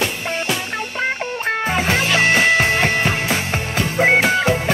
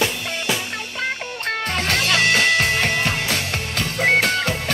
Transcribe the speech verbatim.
(no speech)